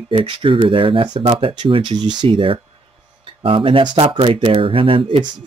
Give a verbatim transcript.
extruder there, and that's about that two inches you see there. Um, and that stopped right there. And then it's